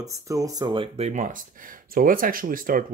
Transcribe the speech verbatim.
but still select they must. So let's actually start